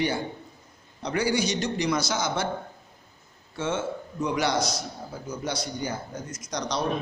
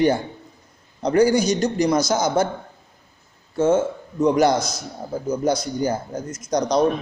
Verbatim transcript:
Ya, nah, beliau ini hidup di masa abad ke dua belas, abad dua belas Hijriah, berarti sekitar tahun